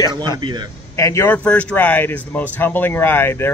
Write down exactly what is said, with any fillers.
I don't want to be there. And your first ride is the most humbling ride there.